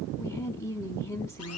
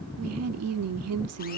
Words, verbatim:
We had evening hymns together.